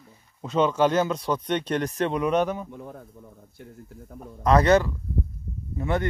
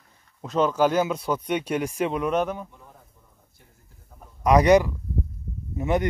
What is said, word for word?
O'sha orqali ham bir sotsak, kelishsak bo'laveradimi? Bo'laveradi, bo'laveradi. Через internetdan bo'laveradi. Agar nima deydi?